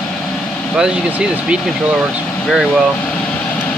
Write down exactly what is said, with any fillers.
But as you can see, the speed controller works very well.